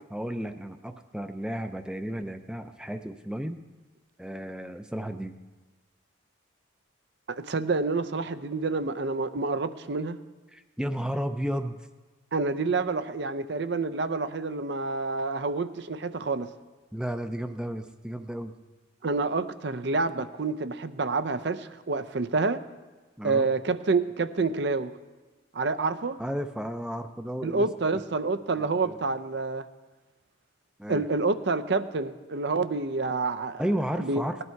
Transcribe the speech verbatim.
هقول لك انا اكتر لعبه تقريبا لعبتها في حياتي اوفلاين، آه صلاح الدين. تصدق ان انا صلاح الدين دي انا ما انا ما ما قربتش منها. يا نهار ابيض. انا دي اللعبه الوح... يعني تقريبا اللعبه الوحيده اللي ما هوبتش ناحيتها خالص. لا لا، دي جامده قوي، دي جامده قوي. انا اكتر لعبه كنت بحب العبها فشخ وقفلتها. اه، آه كابتن كابتن كلاو. عارف- عارفه. عارف عارف لو القطه يا اسطى، القطه اللي هو بتاع ال... ال- ايوه القطه الكابتن اللي هو بي... ايوه، عارفه بي... عارفه.